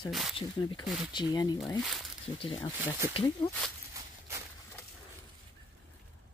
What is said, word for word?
So she's going to be called a G anyway, so we did it alphabetically. Oops.